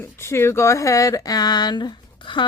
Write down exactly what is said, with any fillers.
to go ahead and come